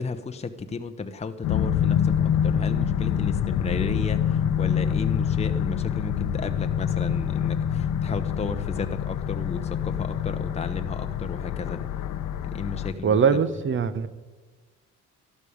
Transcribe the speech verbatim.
لها في وشك كتير وأنت بتحاول تطوّر في نفسك أكتر، هل مشكلة الاستمرارية والّا إيه المشا المشاكل ممكن تقابلك مثلًا إنك تحاول تطوّر في ذاتك أكتر وتثقّفها أكتر أو تعلّمها أكتر وهكذا؟ يعني إيه المشاكل اللي والله بتواجهك؟ بُص يعني